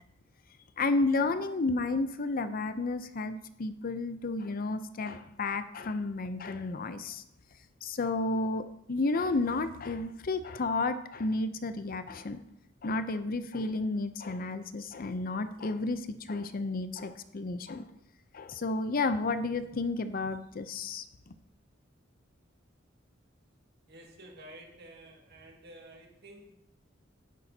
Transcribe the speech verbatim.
And learning mindful awareness helps people to you know step back from mental noise. So you know not every thought needs a reaction, not every feeling needs analysis, and not every situation needs explanation. So yeah, what do you think about this? Yes, you're right. Uh, and uh, I think